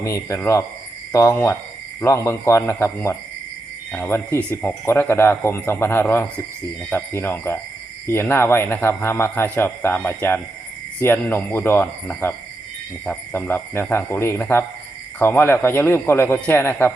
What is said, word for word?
นี่เป็นรอบต่องวดล่องเบิงกรนะครับงวดวันที่สิบหกกรกฎาคมสองพันห้าร้อยหกสิบสี่นะครับพี่น้องก็พิจารณาไว้นะครับหามาค่าชอบตามอาจารย์เซียนหนุ่มอุดรนะครับนี่ครับสำหรับแนวทางตัวเลขนะครับเข้ามาแล้วก็อย่าลืมกดไลค์กดแชร์นะครับ